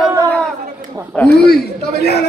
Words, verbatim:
Uy, está peleando.